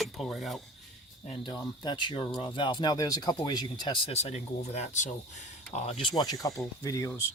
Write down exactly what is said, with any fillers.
pull right out. And um, that's your uh, valve. Now there's a couple ways you can test this. I didn't go over that, so uh, just watch a couple videos